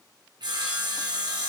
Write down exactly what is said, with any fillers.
(no speech)